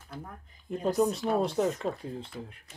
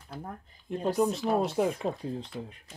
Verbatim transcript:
Она и потом снова ставишь. Как ты ее ставишь?